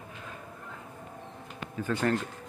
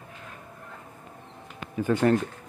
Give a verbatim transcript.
insects